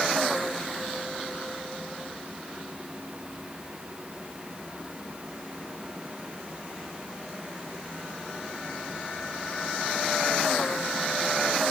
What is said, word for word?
(no speech)